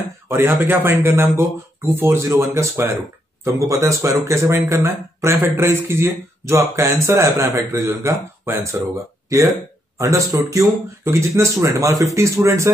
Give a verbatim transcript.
और यहाँ पे क्या फाइंड करना है हमको, टू फोर जीरो वन का स्क्वायर रूट। तो हमको पता है स्क्वायर रूट कैसे फाइंड करना है, प्राइम फैक्टराइज कीजिए, जो आपका आंसर है प्राइम फैक्टराइजेशन का वो आंसर होगा। Clear, understood. क्यों? क्योंकि जितने स्टूडेंट, हमारे फिफ्टी स्टूडेंट्स है,